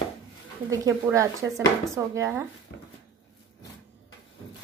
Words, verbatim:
देखिए पूरा अच्छे से मिक्स हो गया है।